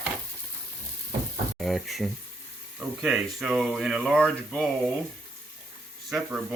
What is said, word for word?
Action. Okay, so in a large bowl, separate bowl,